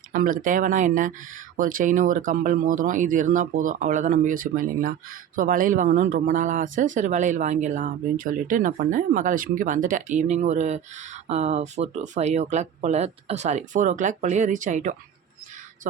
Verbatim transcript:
நம்மளுக்கு தேவைன்னா என்ன, ஒரு செயின், ஒரு கம்பல், மோதிரம் இது இருந்தால் போதும், அவ்வளோதான் நம்ம யோசிப்போம் இல்லைங்களா. ஸோ வளையல் வாங்கணும்னு ரொம்ப நாள் ஆசை. சரி வளையல் வாங்கிடலாம் அப்படின்னு சொல்லிட்டு என்ன பண்ணேன், மகாலட்சுமிக்கு வந்துட்டேன். ஈவினிங் ஒரு four to five O clock pole sorry four O clock போலேயே reach ஆகிட்டோம். ஸோ